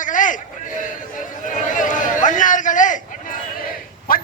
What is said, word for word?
மன்னார்களே